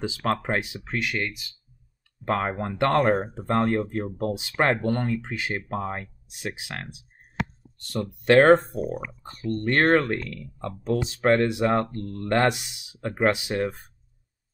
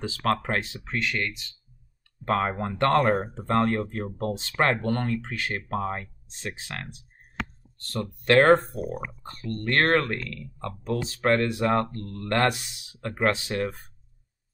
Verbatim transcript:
the spot price appreciates by one dollar, the value of your bull spread will only appreciate by six cents. So therefore, clearly, a bull spread is a less aggressive